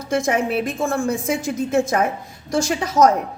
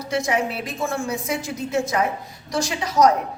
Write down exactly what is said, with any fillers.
করতে চায়, মেবি কোনো মেসেজ দিতে চায়, তো সেটা হয়।